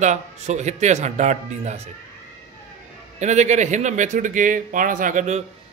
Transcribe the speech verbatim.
सो हिते असां डाट ॾींदासीं। इन जे करे हिन मेथड खे पाण सां गॾु